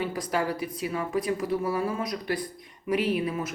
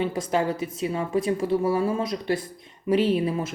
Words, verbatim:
поставити ціну, а потім подумала, ну може хтось мрії не може